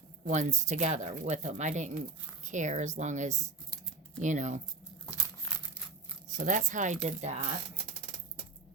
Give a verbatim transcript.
ones together with them. I didn't care as long as, you know. So that's how I did that.